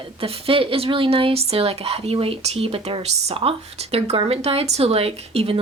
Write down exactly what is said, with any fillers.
The fit is really nice. They're like a heavyweight tee, but they're soft. They're garment dyed, so like even though